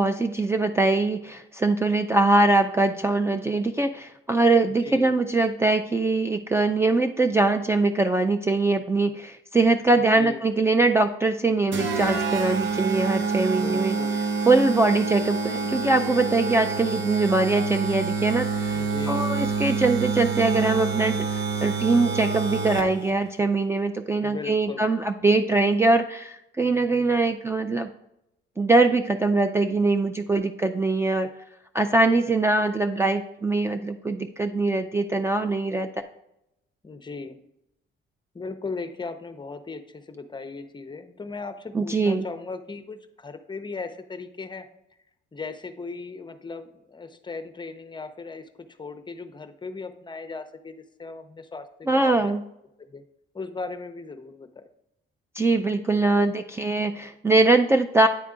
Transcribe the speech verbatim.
बहुत सी चीज़ें बताई, संतुलित आहार आपका अच्छा होना चाहिए, ठीक है? और देखिए ना मुझे लगता है कि एक नियमित जाँच हमें करवानी चाहिए, अपनी सेहत का ध्यान रखने के लिए ना डॉक्टर से नियमित जाँच करानी चाहिए हर छह महीने में, फुल बॉडी चेकअप करें क्योंकि आपको पता है कि आजकल कितनी बीमारियाँ चली हैं, देखिए ना? तो इसके चलते-चलते अगर हम अपना रूटीन चेकअप भी कराएँगे हर छह महीने में तो कहीं न कहीं एक हम अपडेट रहेंगे और कहीं न कहीं ना एक मतलब डर भी खत्म रहता है कि नहीं मुझे कोई दिक्कत नहीं है और आसानी से ना मतलब लाइफ में मतलब कोई दिक्कत नहीं रहती है, तनाव नहीं रहता। जी। बिल्कुल, देखिए आपने बहुत ही अच्छे से बताई ये चीज़ें। तो मैं आपसे पूछना जी। चाहूँगा कि कुछ घर पे भी ऐसे तरीके हैं, जैसे कोई मतलब अ, स्ट्रेंथ ट्रेनिंग या फिर इसको छोड़ के जो घर पे भी अपनाए जा सके जिससे हम अपने स्वास्थ्य को हाँ। संरक्षित कर सकें? उस बारे में भी ज़रूर बताएँ। जी, बिल्कुल अ, देखिए निरंतरता